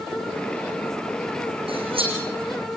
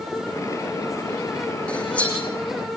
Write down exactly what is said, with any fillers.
(no speech)